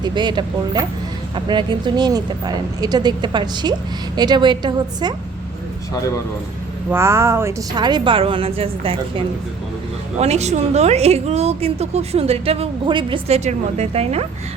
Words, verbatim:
দিবে এটা পরলে, আপনারা কিন্তু নিয়ে নিতে পারেন। এটা দেখতে পাচ্ছি, এটা ওয়েটটা হচ্ছে সাড়ে বারো আনা। ওয়াও, এটা সাড়ে বারো আনা, জাস্ট দেখেন অনেক সুন্দর। এগুলো কিন্তু খুব সুন্দর, এটা ঘড়ি ব্রেসলেটের মধ্যে, তাই না?